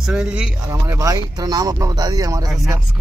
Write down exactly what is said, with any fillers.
सुनील जी और हमारे भाई, थोड़ा नाम अपना बता दीजिए हमारे।